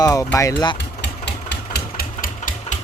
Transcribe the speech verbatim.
Oh, baila.